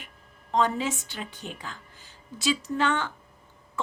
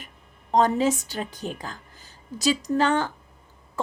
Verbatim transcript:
Honest रखिएगा। जितना